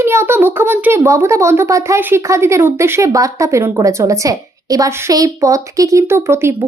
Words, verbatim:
নিয়ত মুখ্যমন্ত্রী মমতা বন্দ্যোপাধ্যায় শিক্ষার্থীদের উদ্দেশ্যে বার্তা প্রেরণ করে চলেছে। এবার সেই পথকে কিন্তু প্রতি